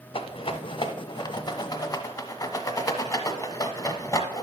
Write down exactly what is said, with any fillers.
(no speech)